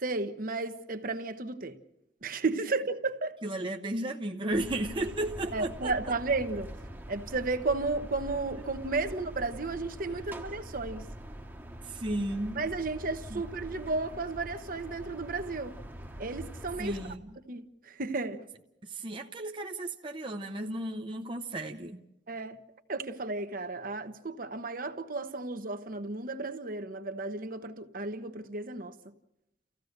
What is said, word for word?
Sei, mas é, pra mim é tudo T. Aquilo ali é déjà vu pra mim. É, tá, tá vendo? É pra você ver como, como, como mesmo no Brasil a gente tem muitas variações. Sim. Mas a gente é super de boa com as variações dentro do Brasil. Eles que são meio chatos Sim. aqui. Sim, é porque eles querem ser superior, né? Mas não, não conseguem. É, é o que eu falei, cara. A- desculpa, a maior população lusófona do mundo é brasileiro. Na verdade, a língua, portu- a língua portuguesa é nossa.